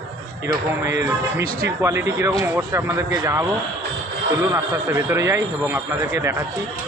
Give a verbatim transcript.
কীরকম এর মিষ্টির কোয়ালিটি কীরকম অবশ্যই আপনাদেরকে জানাবো। চলুন আস্তে আস্তে ভেতরে যাই এবং আপনাদেরকে দেখাচ্ছি